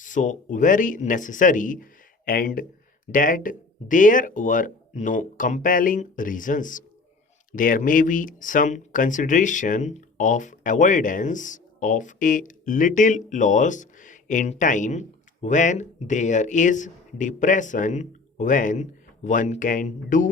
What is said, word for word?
so very necessary and that there were no compelling reasons. There may be some consideration of avoidance of a little loss in time when there is depression, when one can do